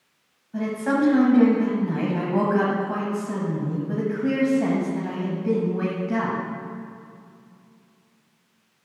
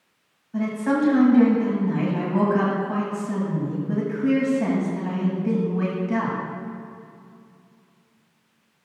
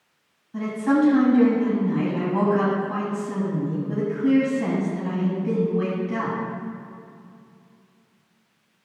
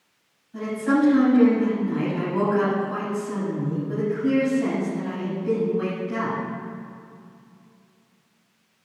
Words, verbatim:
But at some time during that night, I woke up quite suddenly with a clear sense that I had been waked up.